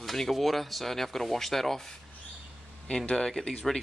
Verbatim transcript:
vinegar water, so now I've got to wash that off and uh, get these ready